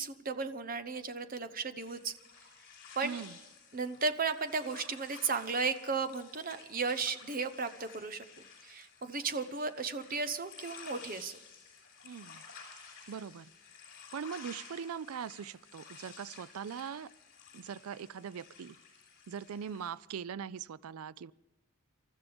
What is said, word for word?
चूक डबल होणार नाही याच्याकडे तर लक्ष देऊच. पण हं. नंतर पण आपण त्या गोष्टीमध्ये चांगलं एक अ, म्हणतो ना यश, ध्येय प्राप्त करू शकू. मग ती छोटू छोटी असो किंवा मोठी असो. हं. बरोबर. पण मग दुष्परिणाम काय असू शकतो? जर का स्वतःला जर का एखादा व्यक्ती जर त्याने माफ केलं नाही स्वतःला किंवा